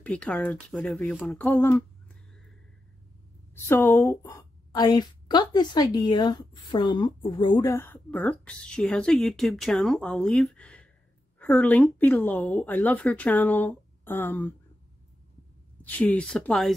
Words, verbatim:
P-cards, whatever you want to call them. So I've got this idea from Rhoda Burks. She has a YouTube channel. I'll leave her link below. I love her channel. Um, she supplies